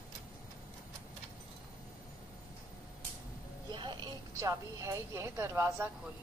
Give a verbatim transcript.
यह एक चाबी है, यह दरवाजा खोल